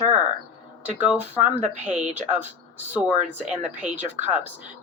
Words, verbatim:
sure to go from the Page of Swords and the Page of Cups